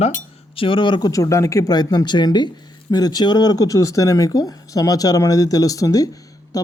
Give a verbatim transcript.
చివరి వరకు చూడడానికి ప్రయత్నం చేయండి. మీరు చివరి వరకు చూస్తేనే మీకు సమాచారం అనేది తెలుస్తుంది.